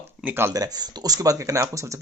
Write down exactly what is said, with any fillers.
निकाल देना है। तो उसके बाद क्या करना है आपको, सबसे